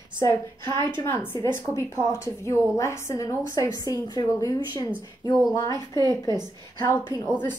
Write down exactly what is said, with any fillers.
So hydromancy, this could be part of your lesson, and also seeing through illusions, your life purpose, helping others